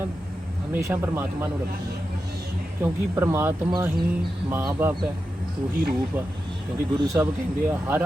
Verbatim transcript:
ਹਮੇਸ਼ਾ ਪਰਮਾਤਮਾ ਨੂੰ ਰੱਖੂੰਗਾ, ਕਿਉਂਕਿ ਪਰਮਾਤਮਾ ਹੀ ਮਾਂ ਬਾਪ ਹੈ, ਉਹੀ ਰੂਪ ਆ। ਕਿਉਂਕਿ ਗੁਰੂ ਸਾਹਿਬ ਕਹਿੰਦੇ ਆ ਹਰ